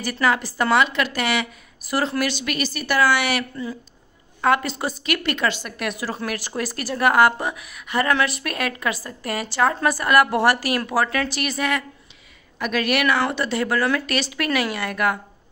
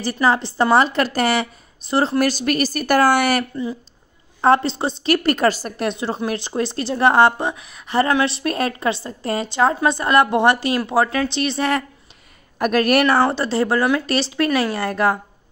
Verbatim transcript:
जितना आप इस्तेमाल करते हैं। सुरख मिर्च भी इसी तरह है, आप इसको स्किप भी कर सकते हैं सुरख मिर्च को, इसकी जगह आप हरा मिर्च भी ऐड कर सकते हैं। चाट मसाला बहुत ही इम्पॉर्टेंट चीज़ है, अगर ये ना हो तो दही बल्लों में टेस्ट भी नहीं आएगा।